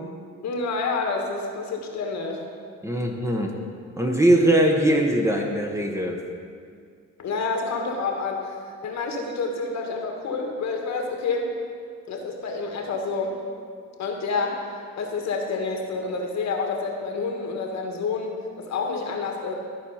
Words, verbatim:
Na ja, das, das passiert ständig. Mhm. Und wie reagieren Sie da in der Regel? Naja, es kommt darauf an. In manchen Situationen bleibt einfach cool, weil ich weiß, okay, das ist bei ihm einfach so. Und der, es ist selbst der Nächste. Und ich sehe ja auch, dass selbst mein Hund oder seinem Sohn das auch nicht anders ist.